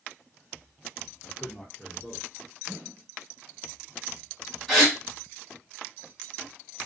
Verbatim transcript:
I could not carry both.